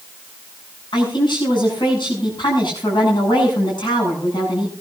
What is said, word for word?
I think she was afraid she'd be punished for running away from the tower without any